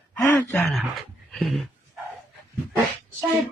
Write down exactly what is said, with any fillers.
Sana.